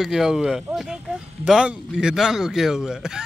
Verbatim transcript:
क्या हुआ है? दांत, ये दांत को क्या हुआ है?